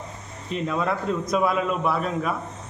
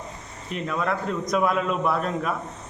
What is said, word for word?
ఈ నవరాత్రి ఉత్సవాలలో భాగంగా